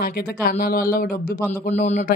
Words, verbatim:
నాకైతే కారణాల వల్ల డబ్బు పొందకుండా ఉన్న